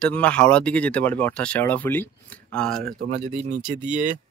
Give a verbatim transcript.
তোমরা হাওড়ার দিকে যেতে পারবে, অর্থাৎ শেওড়াফুলি। আর তোমরা যদি নিচে দিয়ে